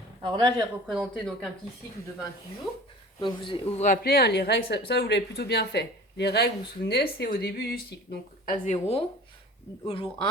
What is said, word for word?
Alors là, j'ai représenté donc un petit cycle de vingt-huit jours. Donc vous vous, vous rappelez, hein, les règles, ça, ça vous l'avez plutôt bien fait. Les règles, vous vous souvenez, c'est au début du cycle. Donc à zéro, au jour un.